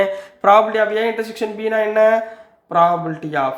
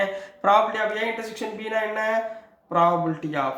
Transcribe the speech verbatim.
Probability of A intersection பினா என்ன? Probability of